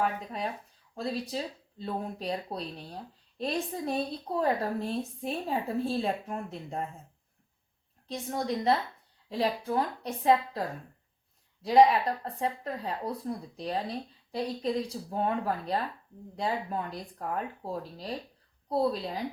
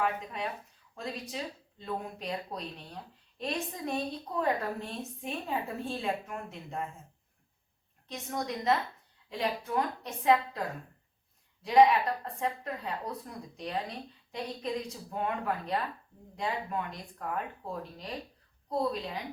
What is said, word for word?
आज दिखाया ਉਹਦੇ ਵਿੱਚ ਲੋਨ पेयर कोई नहीं है। इस ने इको एटम ने सेम एटम ही इलैक्ट्रॉन दिंदा है। किसनों दिंदा? इलैक्ट्रॉन एक्सेप्टर, जिहड़ा एटम एक्सेप्टर है उसनों दिते है ने ते एक इहदे विच बॉन्ड बन गया। That bond is called coordinate covalent